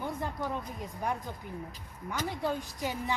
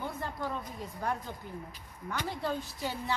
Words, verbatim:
Mur zaporowy jest bardzo pilny. Mamy dojście na